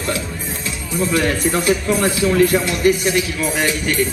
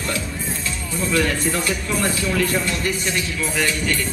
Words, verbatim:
C'est dans cette formation légèrement desserrée qu'ils vont réaliser les